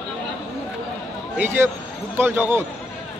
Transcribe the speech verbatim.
এই যে ফুটবল জগৎ,